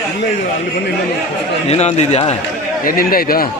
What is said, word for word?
ಇನ್ನೊಂದು ಇದೆಯಾ ನಿಂದಾಯ್ತು